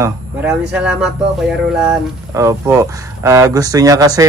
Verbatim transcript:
Maraming salamat po, Kuya Roland. Opo. Uh, gusto niya kasi